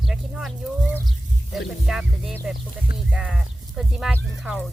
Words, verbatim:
ก็คิดฮอดอยู่แต่เพิ่นกลับแต่เด้แบบปกติก็เพิ่นสิมากินข้าว